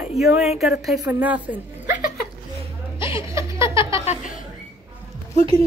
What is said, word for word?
You ain't gotta pay for nothing. Look at it.